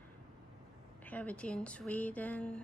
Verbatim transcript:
Have it in Sweden.